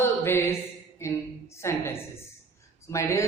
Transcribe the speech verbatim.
ways in sentences. So my dear